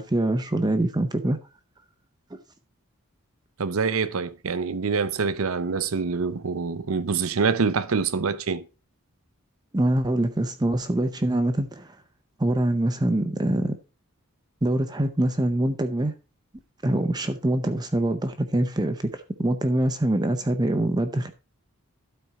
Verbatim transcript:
فيها الشغلانة دي، فاهم الفكرة؟ طب زي ايه طيب؟ يعني اديني امثله كده عن الناس اللي بيبقوا البوزيشنات اللي تحت السبلاي تشين. أنا هقول لك، بس هو السبلاي تشين عامة عبارة عن مثلا آه، دورة حياة مثلا منتج ما. هو مش شرط منتج، بس أنا بوضح لك يعني الف- الفكرة. منتج ما مثلا من آه ساعة ما يبقى مبيعات داخلية